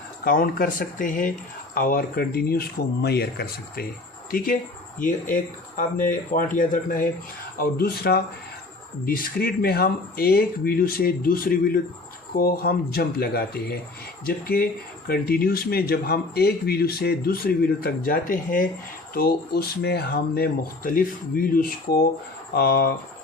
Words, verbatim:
Count कर सकते हैं और कंटिन्यूस को मेजर कर सकते हैं। ठीक है, ये एक आपने पॉइंट याद रखना है। और दूसरा, डिस्क्रीट में हम एक वैल्यू से दूसरी वैल्यू को हम जंप लगाते हैं, जबकि कंटिन्यूस में जब हम एक वैल्यू से दूसरी वैल्यू तक जाते हैं तो उसमें हमने मुख्तलिफ वैल्यूज़ को